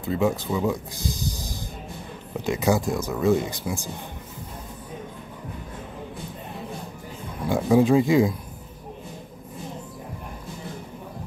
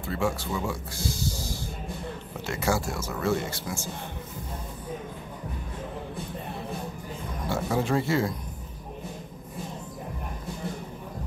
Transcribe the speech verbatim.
Three bucks, four bucks. But their cocktails are really expensive. I'm not gonna drink here.